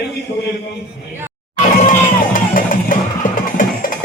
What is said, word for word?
கொண்டிருக்கும்